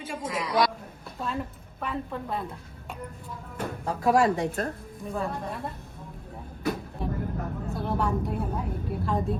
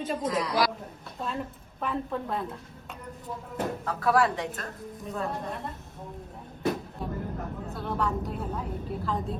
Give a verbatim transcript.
पुढे पान पान पण बांधा, अख्खं बांधायचं. मी बांधा सगळं बांधतो ह्याला एक एक हळदी